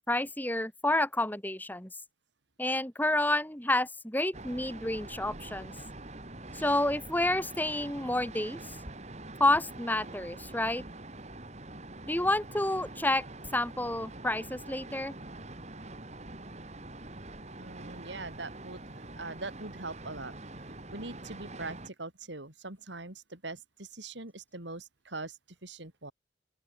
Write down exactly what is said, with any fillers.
pricier for accommodations. And Coron has great mid-range options. So if we're staying more days, cost matters, right? Do you want to check sample prices later? Mm, yeah, that would uh, that would help a lot. We need to be practical too. Sometimes the best decision is the most cost efficient one.